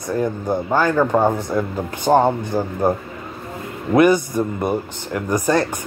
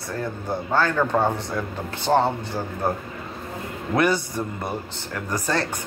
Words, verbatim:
and the minor prophets and the Psalms and the wisdom books and the sex